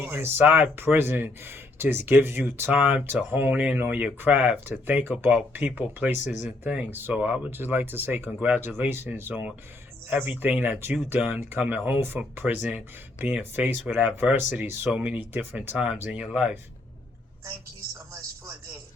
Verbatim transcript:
inside prison just gives you time to hone in on your craft, to think about people, places, and things. So I would just like to say congratulations on everything that you've done, coming home from prison, being faced with adversity so many different times in your life. Thank you so much for that.